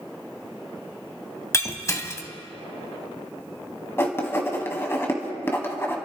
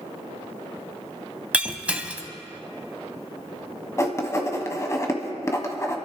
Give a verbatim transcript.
(no speech)